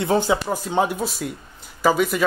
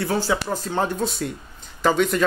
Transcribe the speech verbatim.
que vão se aproximar de você. Talvez seja